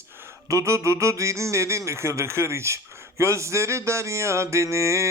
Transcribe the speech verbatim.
Dudu dudu dinle dinle kır kır iç. Gözleri derya deniz.